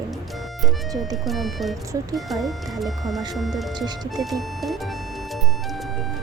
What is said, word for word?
যদি কোনো ভুল ত্রুটি হয় তাহলে ক্ষমা সুন্দর দৃষ্টিতে দেখবেন।